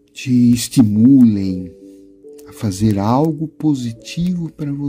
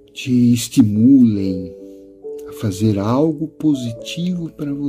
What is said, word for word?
te estimulem a fazer algo positivo para você.